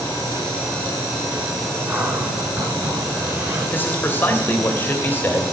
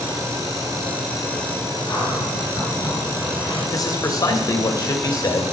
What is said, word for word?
This is precisely what should be said